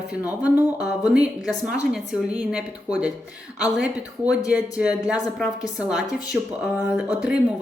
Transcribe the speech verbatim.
рафіновану, вони для смаження ці олії не підходять, але підходять для заправки салатів, щоб отримувати